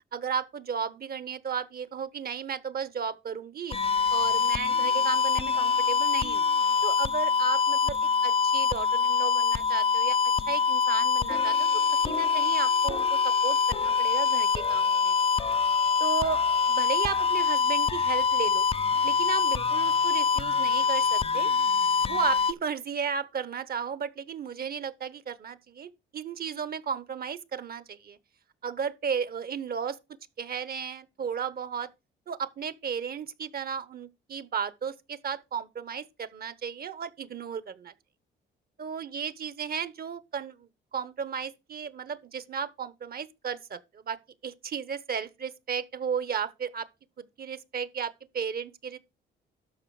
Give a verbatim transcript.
अगर आपको जॉब भी करनी है तो आप ये कहो कि नहीं मैं तो बस जॉब करूँगी और मैं घर के काम करने में कंफर्टेबल नहीं हूँ। तो अगर आप मतलब एक अच्छी डॉटर इन लॉ बनना चाहते हो या अच्छा एक इंसान बनना चाहते हो तो कहीं न कहीं आपको उनको सपोर्ट करना पड़ेगा घर के काम में भी। तो भले ही आप अपने हस्बैंड की हेल्प ले लो, लेकिन आप बिल्कुल उसको रिफ्यूज़ नहीं कर सकते। वो आपकी मर्ज़ी है आप करना चाहो बट लेकिन मुझे नहीं लगता कि करना चाहिए। इन चीज़ों में कॉम्प्रोमाइज़ करना चाहिए। अगर पे अ, इन-लॉज़ कुछ कह रहे हैं थोड़ा-बहुत तो अपने पेरेंट्स की तरह उनकी बातों स के साथ कॉम्प्रोमाइज़ करना चाहिए और इग्नोर करना चाहिए। तो ये चीज़ें हैं जो कन कॉम्प्रोमाइज़ के मतलब जिसमें आप कॉम्प्रोमाइज़ कर सकते हो। बाकी एक चीज़ है सेल्फ रिस्पेक्ट हो या फिर आपकी खुद की रिस्पेक्ट या आपके पेरेंट्स की रि